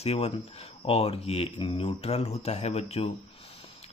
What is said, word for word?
Seven और ये neutral होता है बच्चों।